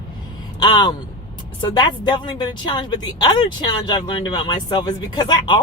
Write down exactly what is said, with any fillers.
Um, so that's definitely been a challenge. But the other challenge I've learned about myself is because I always